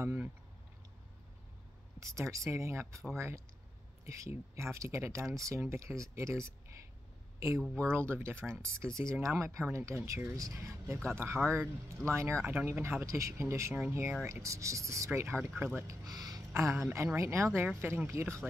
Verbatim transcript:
Um, start saving up for it if you have to get it done soon, because it is a world of difference. Because these are now my permanent dentures. They've got the hard liner. I don't even have a tissue conditioner in here. It's just a straight hard acrylic. Um, and right now they're fitting beautifully.